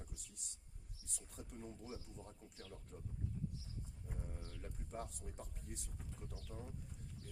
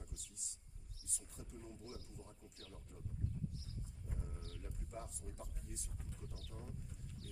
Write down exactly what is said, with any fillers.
Suisse. Ils sont très peu nombreux à pouvoir accomplir leur job. Euh, la plupart sont éparpillés sur tout le Cotentin.